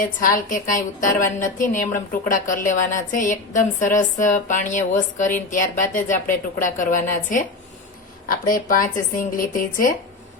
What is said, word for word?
છાલ કે કાંઈ ઉતારવાની નથી ને એમણે ટુકડા કરી લેવાના છે. એકદમ સરસ પાણીએ વોશ કરીને ત્યારબાદ જ આપણે ટુકડા કરવાના છે. આપણે પાંચ સિંગ લીધી છે.